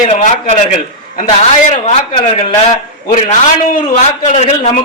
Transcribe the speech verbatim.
வாக்காளர்கள், அந்த ஆயிரம் வாக்காளர்கள்ல ஒரு நானூறு வாக்காளர்கள் நமக்கு